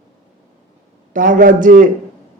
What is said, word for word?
তার রাজ্যে